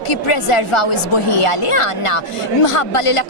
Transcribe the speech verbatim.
Jippreservaw iż-sbuħija li għandna minħabba li